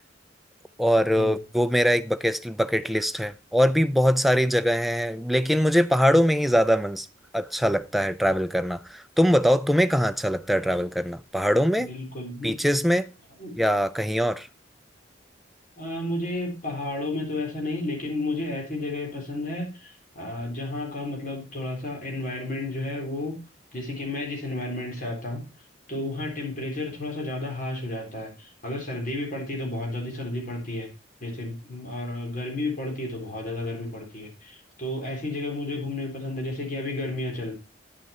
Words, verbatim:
और अ, हम्म। वो मेरा एक बकेट बकेट लिस्ट है। और भी बहुत सारी जगह हैं, लेकिन मुझे पहाड़ों में ही ज्यादा मन अच्छा लगता है ट्रैवल करना। तुम बताओ, तुम्हें कहाँ अच्छा लगता है ट्रैवल करना, पहाड़ों में, बिल्कुल बीचेस में, बिल्कुल। या कहीं और? अ, मुझे पहाड़ों में तो ऐसा नहीं, लेकिन मुझे ऐसी जगह पसंद है अ, जहाँ का मतलब थोड़ा सा एनवायरनमेंट जो है वो, जैसे कि मैं जिस एनवायरनमेंट से आता हूँ, तो वहाँ टेम्परेचर थोड़ा सा ज़्यादा हार्श हो जाता है। अगर सर्दी भी पड़ती है तो बहुत ज़्यादा सर्दी पड़ती है, जैसे, और गर्मी भी पड़ती है तो बहुत ज़्यादा गर्मी पड़ती है। तो ऐसी जगह मुझे घूमने में पसंद है, जैसे कि अभी गर्मियाँ चल